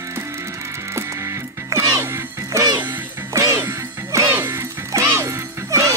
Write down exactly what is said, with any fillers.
(no speech)